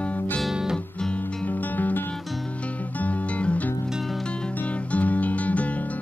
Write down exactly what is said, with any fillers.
(no speech)